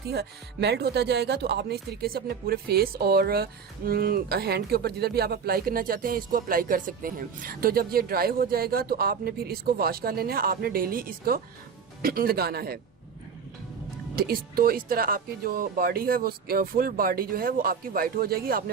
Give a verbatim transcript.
Melt होता जाएगा। तो आपने इस तरीके से अपने पूरे फेस और हैंड के ऊपर जिधर भी आप अप्लाई करना चाहते हैं इसको अप्लाई कर सकते हैं। तो जब ये ड्राई हो जाएगा तो आपने फिर इसको वॉश कर लेना है, आपने डेली इसको लगाना है। तो इस तो इस तरह आपकी जो बॉडी है वो फुल बॉडी जो है वो आपकी वाइट हो जाएगी। आपने